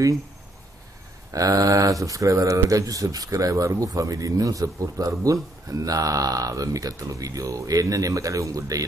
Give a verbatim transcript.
ሰብስክራይብ አድርጋችሁ ሰብስክራይብ አድርጉ ፋሚሊውን ሰፖርት አድርጉን እና በሚቀጥለው ቪዲዮ ይሄንን የመቀሌውን ጉዳይ